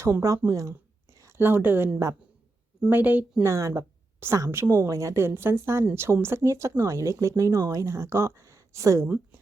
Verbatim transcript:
ชมรอบเมืองเราเดินแบบไม่ได้นานแบบสามชั่วโมงอะไรเงี้ยเดินสั้นๆชมสักนิดสักหน่อยเล็กๆน้อยๆนะคะก็เสริม